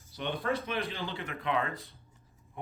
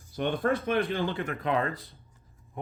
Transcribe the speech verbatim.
So the first player is going to look at their cards.